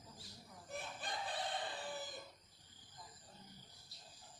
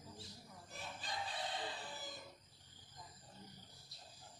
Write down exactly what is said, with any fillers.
(no speech)